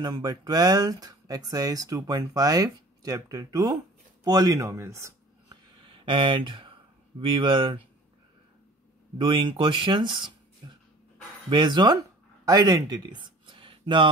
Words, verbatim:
Number twelfth, exercise two point five, chapter two, polynomials. And we were doing questions based on identities. Now